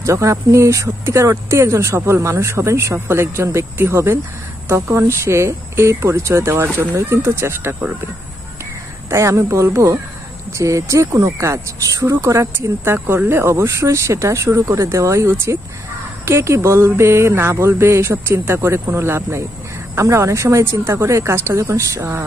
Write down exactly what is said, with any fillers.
যখন আপনি সত্যিকার অর্থে একজন সফল মানুষ হবেন, সফল একজন ব্যক্তি হবেন, তখন সে এই পরিচয় দেওয়ার জন্যই কিন্তু চেষ্টা করবে। তাই আমি বলবো যে যে কোনো কাজ শুরু করার চিন্তা করলে অবশ্যই সেটা শুরু করে দেওয়াই উচিত। কে কি বলবে না বলবে এসব চিন্তা করে কোনো লাভ নাই। আমরা অনেক সময় চিন্তা করে কাজটা যখন